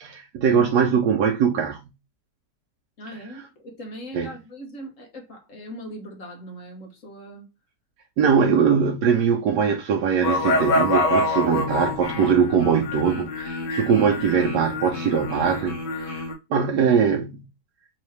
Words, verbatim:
Até gosto mais do comboio que o carro. Ah, é? Eu também é que É. às vezes é, é, epá, é uma liberdade, não é? Uma pessoa. Não, eu, eu- para mim o comboio a pessoa vai ali sentadinha, pode-se levantar, pode correr o comboio todo. Se o comboio tiver bar, pode-se ir ao bar. Ora, é,